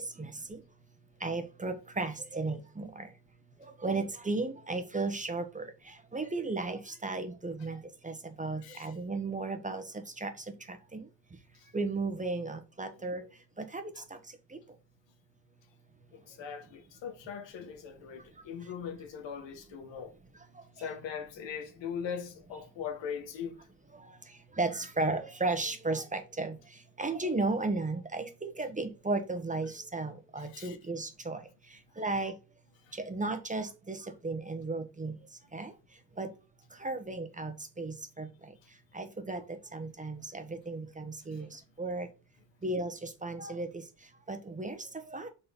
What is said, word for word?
is messy, I procrastinate more. When it's clean, I feel sharper. Maybe lifestyle improvement is less about adding and more about subtract, subtracting, removing uh, clutter, but habits toxic people. Exactly. Subtraction isn't rated. Improvement isn't always do more. Sometimes it is do less of what drains you. That's fr- fresh perspective. And you know, Anand, I think a big part of lifestyle uh, too is joy. Like, j- not just discipline and routines, okay? But carving out space for play. I forgot that sometimes everything becomes serious work, bills, responsibilities. But where's the fun?